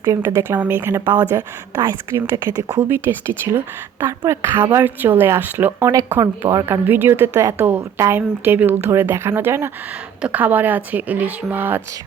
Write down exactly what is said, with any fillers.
ক্রিমটা দেখলাম আমি এখানে পাওয়া যায়। তো আইসক্রিমটা খেতে খুবই টেস্টি ছিল। তারপরে খাবার চলে আসলো অনেকক্ষণ পর, কারণ ভিডিওতে তো এত টাইম টেবিল ধরে দেখানো যায় না। তো খাবারে আছে ইলিশ মাছ,